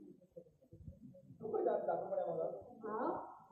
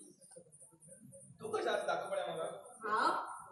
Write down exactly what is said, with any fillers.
तू कशा दाखव पडे मग.